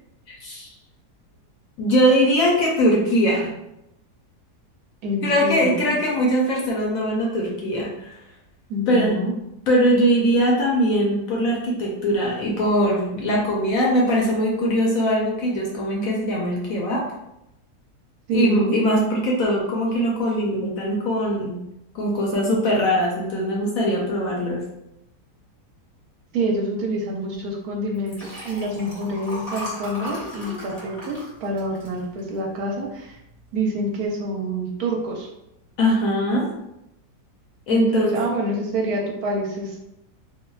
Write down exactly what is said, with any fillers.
Yo diría que Turquía. ¿En Creo que, serio? creo que muchas personas no van a Turquía, pero, Ujú. pero yo iría también por la arquitectura y por la comida. Me parece muy curioso algo que ellos comen que se llama el kebab. Y, y Sí. más porque todo como que lo condimentan con, con cosas súper raras, entonces me gustaría probarlos. Sí, ellos utilizan muchos condimentos y las mejores alfombras y tapetes para adornar pues la casa dicen que son turcos. Ajá. Entonces, ah, bueno, ese sería tu país, es